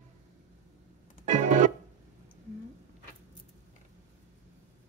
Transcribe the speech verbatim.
(no speech)